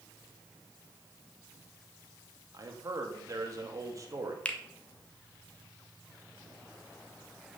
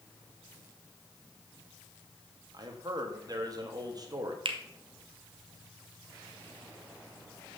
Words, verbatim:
I have heard there is an old story